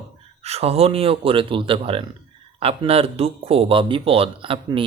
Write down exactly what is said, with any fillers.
সহনীয় করে তুলতে পারেন। আপনার দুঃখ বা বিপদ আপনি